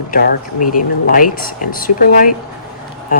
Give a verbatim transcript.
dark, medium, and light, and super light.